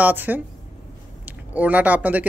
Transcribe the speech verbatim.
আছে। ওড়নাটা আপনাদেরকে